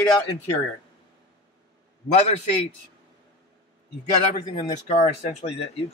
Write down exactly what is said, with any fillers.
Out interior, leather seats. You've got everything in this car essentially that you